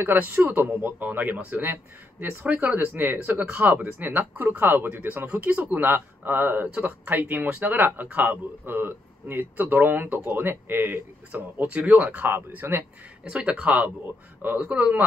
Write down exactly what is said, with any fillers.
れからシュートもも投げますよね。で、それからですね、それからカーブですね。ナックルカーブといって、その不規則な、あちょっと回転をしながらカーブ。ね、ちょっとドローンとこうね、えー、その落ちるようなカーブですよね。そういったカーブを、これをまあ